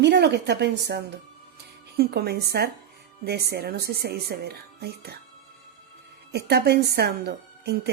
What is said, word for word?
Mira lo que está pensando, en comenzar de cero. No sé si ahí se verá, ahí está. Está pensando en